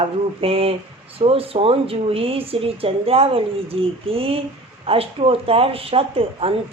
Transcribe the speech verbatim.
रूप हैं। सो सोन जूही श्री चंद्रावली जी की अष्टोत्तर शत अंत